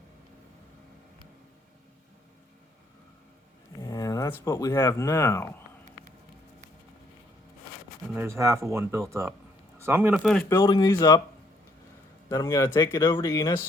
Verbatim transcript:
And that's what we have now. And there's half of one built up. So I'm going to finish building these up. Then I'm going to take it over to Enos